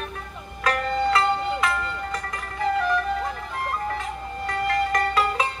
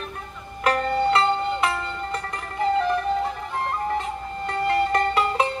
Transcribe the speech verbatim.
(no speech)